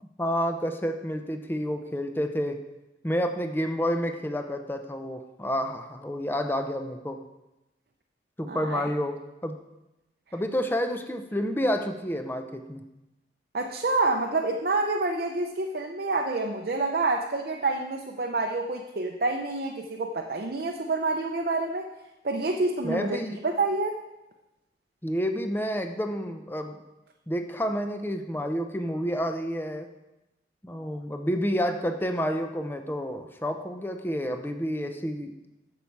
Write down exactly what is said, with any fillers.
हाँ, कसरत मिलती थी, वो खेलते थे। मैं अपने गेम बॉय में खेला करता था वो। आहा! वो याद आ गया मेरे को। Super Mario. अब अभी तो शायद उसकी फ़िल्म भी आ चुकी है मार्केट में। अच्छा, मतलब इतना आगे बढ़ गया कि उसकी फिल्म भी आ गई है। मुझे लगा आजकल के टाइम में सुपर मारियो कोई खेलता ही नहीं है, किसी को पता ही नहीं है सुपर मारियो के बारे में। पर ये चीज तुमने मैं मुझे भी नहीं बताई है। ये भी मैं एकदम अब देखा मैंने कि मारियो की मूवी आ रही है। अ, अभी भी याद करते हैं मारियो को। मैं तो शॉक हो गया कि अभी भी ऐसी